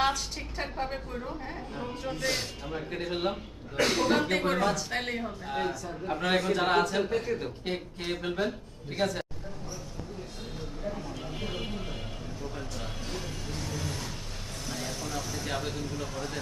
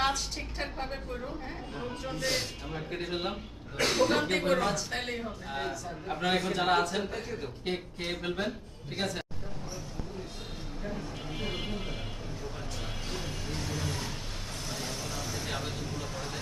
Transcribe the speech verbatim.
কাজ ঠিকঠাক ভাবে করো, হ্যাঁ লোকজনদের আমরা কেটে ফেললাম তাইলেই হবে। আপনারা এখন যারা আছেন কে কে ফেলবেন, ঠিক আছে? এখন আপনি যে আবেদনগুলো করে